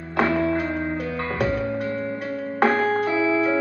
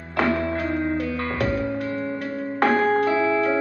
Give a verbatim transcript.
(no speech)